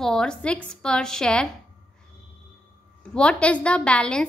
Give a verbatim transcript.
for six per share. What is the balance